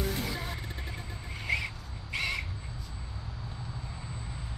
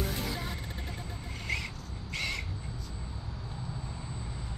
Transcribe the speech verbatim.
(no speech)